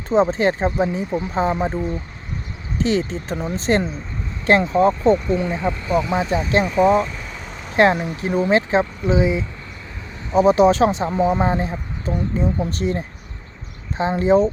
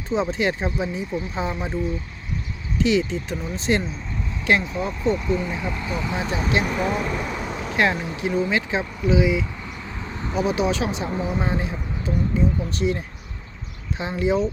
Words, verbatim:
ทั่วประเทศครับวันนี้ผมพามาดูที่ติดถนนเส้นแก้งค้อโคกปุงนะครับออกมาจากแก้งค้อแค่หนึ่งกิโลเมตรครับเลยอบต.ช่องสามหมอมาเนี่ยครับตรงนิ้วผมชี้เนี่ยทางเลี้ยว